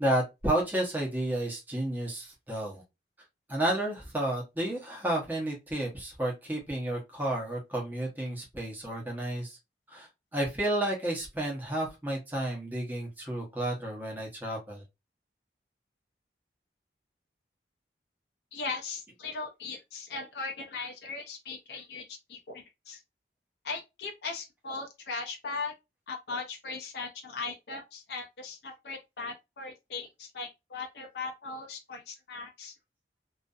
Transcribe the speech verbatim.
That pouches idea is genius, though. Another thought, do you have any tips for keeping your car or commuting space organized? I feel like I spend half my time digging through clutter when I travel. Yes, little bins and organizers make a huge difference. I keep a small trash bag, a pouch for essential items, and a separate bag for things like water bottles or snacks.